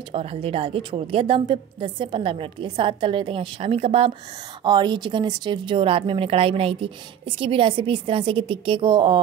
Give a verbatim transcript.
और हल्दी डाल के छोड़ दिया दम पे दस से पंद्रह मिनट के लिए। साथ तल रहे थे यहाँ शामी कबाब और ये चिकन स्ट्रिप्स जो रात में मैंने कढ़ाई बनाई थी, इसकी भी रेसिपी इस तरह से कि टिक्के को और